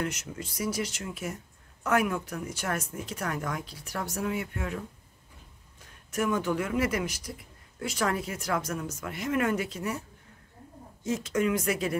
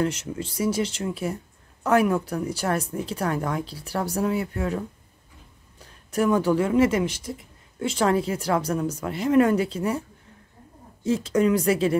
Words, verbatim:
Dönüşüm üç zincir çünkü. Aynı noktanın içerisinde iki tane daha ikili trabzanımı yapıyorum. Tığıma doluyorum. Ne demiştik? üç tane ikili trabzanımız var. Hemen öndekini ilk önümüze gelen